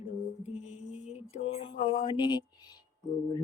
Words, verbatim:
উদিত মনে